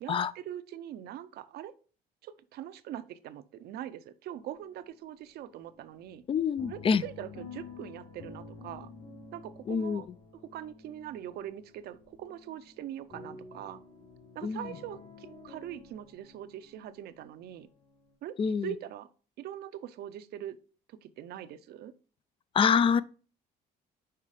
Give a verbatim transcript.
やっあ、てるうちになんか、あれ、ちょっと楽しくなってきたもってないです。今日ごふんだけ掃除しようと思ったのに、うん、あれ、気づえ、いたら今日じゅっぷんやってるなとか、なんかここもうん、他に気になる汚れ見つけたら、ここも掃除してみようかなとか、なんか最うん、初はき軽い気持ちで掃除し始めたのに、あれ、気づいうん。たらいろんなとこ掃除してる時ってないです？ああ。